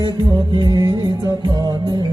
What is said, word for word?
พวกพี่จะขอ